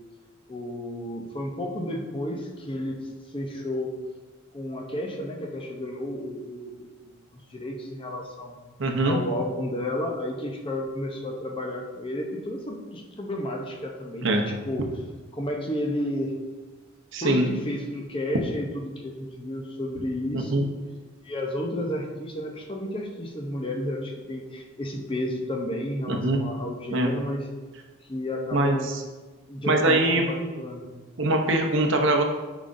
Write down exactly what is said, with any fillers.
O, foi um pouco depois que ele fechou com a Kesha, né? Que a Kesha ganhou o, os direitos em relação uhum. ao álbum dela. Aí Katy Perry começou a trabalhar com ele. E toda essa problemática também. É. Tipo, como é que ele... Sim. Tudo que fez no Kesha e tudo que a gente viu sobre isso. Uhum. E as outras artistas, né, principalmente artistas mulheres, eu acho que tem esse peso também em relação uhum. ao gênero, é. mas que acaba... Mas, mas aí, uma pergunta para